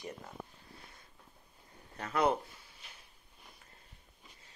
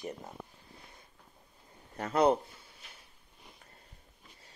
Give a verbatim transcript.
点了。然后